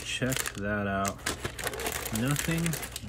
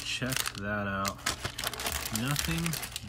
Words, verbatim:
check that out. Nothing